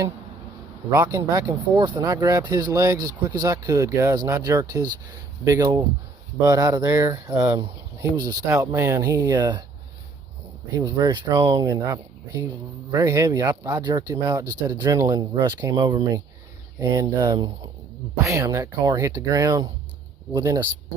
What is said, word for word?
rocking back and forth, and I grabbed his legs as quick as I could, guys, and I jerked his big old butt out of there. Um, he was a stout man. He uh, he was very strong, and I, he was very heavy. I, I jerked him out. Just that adrenaline rush came over me, and um, bam, that car hit the ground within a split